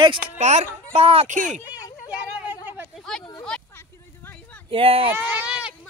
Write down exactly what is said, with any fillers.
Next, car, Paki. Eight.